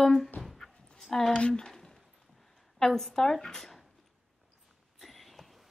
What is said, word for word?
Um, um, I will start.